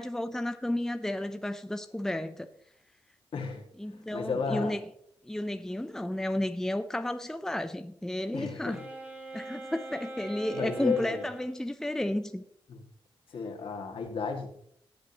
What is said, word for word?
de voltar na caminha dela, debaixo das cobertas. Então, Mas ela... e, o ne... e o neguinho não, né? O neguinho é o cavalo selvagem. Ele, ele é completamente é... diferente. A, a idade